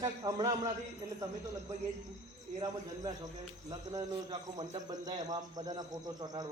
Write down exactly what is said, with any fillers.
હમણાં હમણાંથી એટલે તમે તો લગભગ એ જ એરામાં જન્મ્યા છો કે લગ્નનો આખો મંડપ બંધાય એમાં બધાના ફોટો ચોંટાડવા